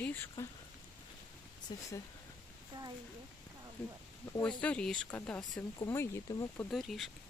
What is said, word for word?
Доріжка. Це все. Ось доріжка, да, синку, ми їдемо по доріжці.